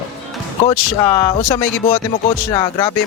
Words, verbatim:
Coach, uh, unsa may gibuhat nimo coach na grabe